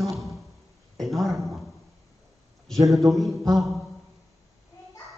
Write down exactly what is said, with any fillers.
énorme. Je ne domine pas.